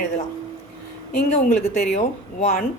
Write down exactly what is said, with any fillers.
எழுதலாம். இங்கே உங்களுக்கு தெரியும் ஒன்